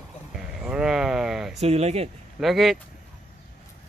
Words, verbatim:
Alright. So you like it? Like it.